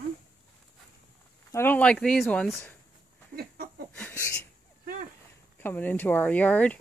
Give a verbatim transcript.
I don't like these ones. Coming into our yard.